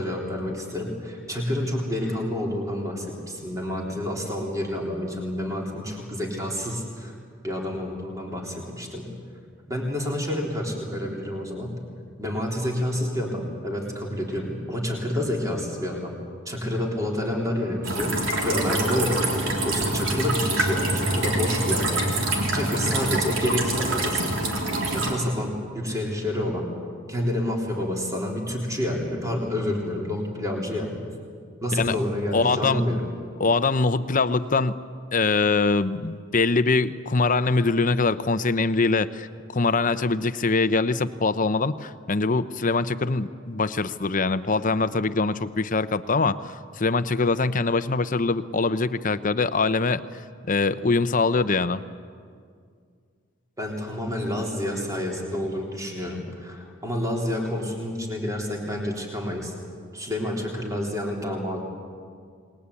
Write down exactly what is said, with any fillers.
cevap vermek isterim. Çakır'ın çok delikanlı olduğundan bahsetmişsin. Memati'nin asla onun yerini alamayacağını, Memati'nin çok zekasız bir adam olduğundan bahsetmiştin. Ben de sana şöyle bir karşılık verebilirim o zaman. Memati zekasız bir adam. Evet, kabul ediyorum. Ama Çakır da zekasız bir adam. Çakır'ı da Polat Alemdar yönetiyor. Ve bence o Çakır'ı da tutuyor. Bu da boş bir adam. Çakır sadece gereksiz amacısın. Saçma sapan yükselişleri olan, kendine mafya babası sana bir tüpçü yani. Pardon, özür dilerim, nohut pilavcı yani. Nasıl yani o adam, o adam nohut pilavlıktan e, belli bir kumarhane müdürlüğüne kadar konseyin emriyle kumarhane açabilecek seviyeye geldiyse Polat olmadan, bence bu Süleyman Çakır'ın başarısıdır yani. Polat Alemdar tabii ki de ona çok büyük şeyler kattı ama Süleyman Çakır zaten kendi başına başarılı olabilecek bir karakterde, aleme e, uyum sağlıyordu yani. Ben tamamen Lazia sayesinde olduğunu düşünüyorum. Ama Lazia konusunun içine girersek bence çıkamayız. Süleyman Çakır Lazia'nın damadı.